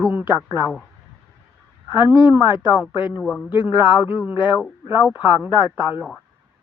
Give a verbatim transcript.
ทุงจากเราอันนี้ไม่ต้องเป็นห่วงยิ่งลาวยิ่งแล้วเราพังได้ตลอด